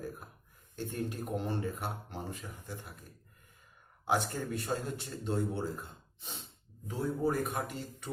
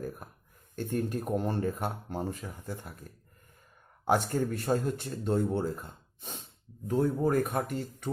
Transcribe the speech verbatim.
রেখা। এই তিনটি কমন রেখা মানুষের হাতে থাকে। আজকের বিষয় হচ্ছে দৈব রেখা। দৈব রেখাটি একটু